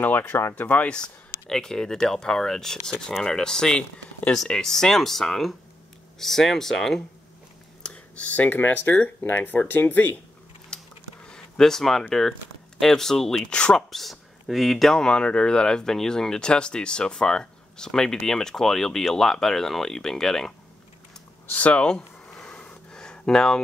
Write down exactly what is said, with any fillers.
electronic device, aka the Dell PowerEdge sixteen hundred S C, is a Samsung, Samsung SyncMaster nine fourteen V. This monitor absolutely trumps the Dell monitor that I've been using to test these so far, so maybe the image quality will be a lot better than what you've been getting. So, now I'm